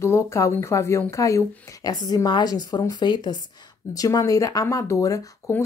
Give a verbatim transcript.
do local em que o avião caiu. Essas imagens foram feitas de maneira amadora com